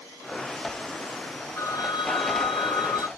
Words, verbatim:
(no speech)